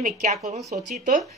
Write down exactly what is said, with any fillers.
मैं क्या करूँ सोची तो